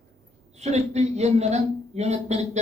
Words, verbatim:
Sürekli yenilenen yönetmelikler